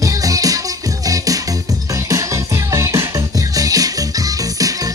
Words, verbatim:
(no speech)